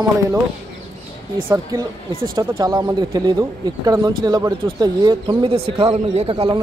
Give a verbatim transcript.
అన్నమలయలో ఈ సర్కిల్ విశిష్టత చాలా మందికి తెలియదు. ఇక్కడ నుంచి నిలబడి చూస్తే ఏ తొమ్మిది శిఖరాలను ఏకకాలంలో